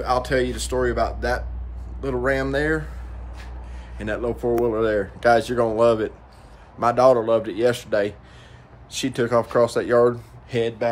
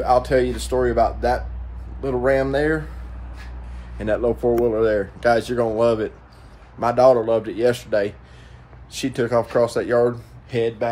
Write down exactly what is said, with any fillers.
I'll tell you the story about that little Ram there and that little four-wheeler there. Guys, you're gonna love it. My daughter loved it yesterday. She took off across that yard, head back.